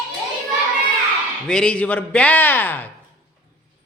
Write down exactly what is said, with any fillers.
Where is your bag?